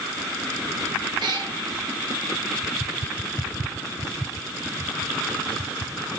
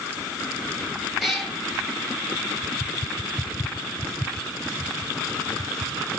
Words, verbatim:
(no speech)